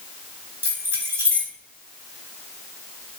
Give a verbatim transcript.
(no speech)